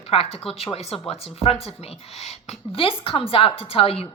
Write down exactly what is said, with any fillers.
practical choice of what's in front of me. This comes out to tell you